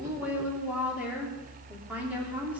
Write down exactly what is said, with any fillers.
Go away a little while there and find out how